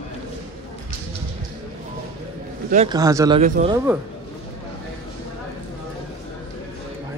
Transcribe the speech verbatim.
कहाँ चला गया सौरभ?